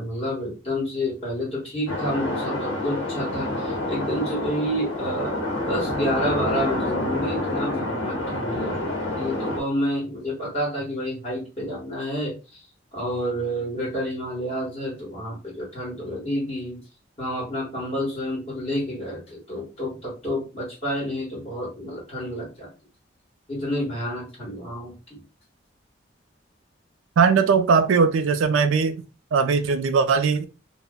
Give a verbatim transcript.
मतलब एकदम से पहले तो ठीक था मौसम सब कुछ अच्छा था, एकदम से वही अ, दस ग्यारह बारह बजे में इतना भयंकर ठंड लगा। ये तो कहो मैं मुझे पता था कि भाई हाइट पे जाना है और ग्रेटर हिमालयाज़ है तो वहाँ पे जो ठंड तो लगेगी। तो हम अपना कंबल स्वयं खुद लेके गए थे तो तो तब तो बच पाए, नहीं तो बहुत मतलब ठंड लग जाती। इतनी भयानक ठंड वहाँ होती। ठंड तो काफी होती है। जैसे मैं भी अभी जो दिवाली